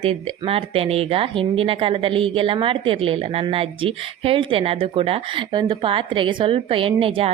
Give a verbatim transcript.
ಮಾಡ್ತೇನೆ ಈಗ. ಹಿಂದಿನ ಕಾಲದಲ್ಲಿ ಹೀಗೆಲ್ಲ ಮಾಡ್ತಿರ್ಲಿಲ್ಲ ನನ್ನ ಅಜ್ಜಿ. ಹೇಳ್ತೇನೆ ಅದು ಕೂಡ. ಒಂದು ಪಾತ್ರೆಗೆ ಸ್ವಲ್ಪ ಎಣ್ಣೆ ಜಾಸ್ತಿ